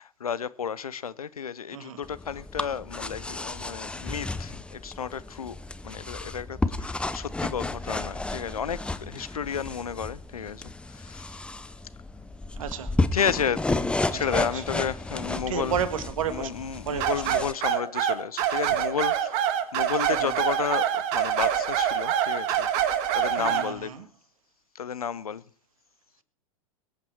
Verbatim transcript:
রাজা পলাশের সাথে, ঠিক আছে, এই হুম হুম যুদ্ধটা খানিকটা লাইক মানে myth, it's not a true, মানে এটা এটা একটা সত্যি ঘটনা নয়, ঠিক আছে, অনেক হিস্টোরিয়ান মনে করে, ঠিক আছে। আচ্ছা ঠিক আছে, ছেড়ে দেয়, আমি তোকে ঠিক আছে, মুঘল পরের প্রশ্ন পরের প্রশ্ন মু- পরের মুঘল প্রশ্ন মুঘল সাম্রাজ্য চলে আসে, ঠিক আছে। মুঘল মুঘলদের যত কটা মানে বাদশা ছিল, ঠিক আছে, তাদের নাম হুম বল হুম হুম। দেখি, তাদের নাম বল।